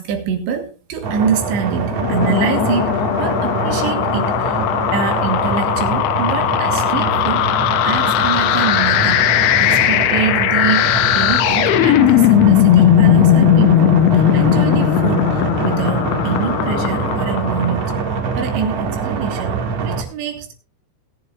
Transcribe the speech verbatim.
a people to understand it, analyze it, or appreciate it uh, intellectual, but a street food acts like a nothing. Expected the anything, and the simplicity allows our people to enjoy the food without any pressure or a knowledge or any explanation, which makes